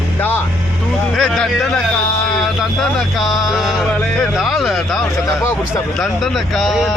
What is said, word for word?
Da. Dandanaka, dandanaka. Da, da, da. Dandanaka.